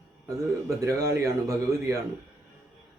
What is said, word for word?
അത് ഭദ്രകാളിയാണ്, ഭഗവതിയാണ്.